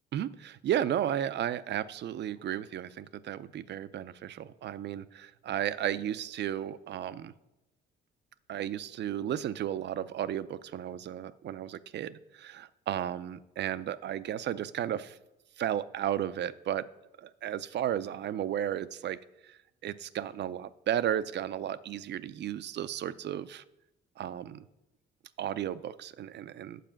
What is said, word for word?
Mhm. Yeah, no, I I absolutely agree with you. I think that that would be very beneficial. I mean, I I used to um I used to listen to a lot of audiobooks when I was a when I was a kid. Um and I guess I just kind of fell out of it, but uh, as far as I'm aware, it's like it's gotten a lot better. It's gotten a lot easier to use those sorts of um audiobooks and and and